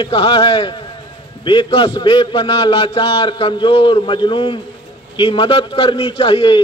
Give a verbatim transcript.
कहा है, बेकस बेपना लाचार कमजोर मजलूम की मदद करनी चाहिए।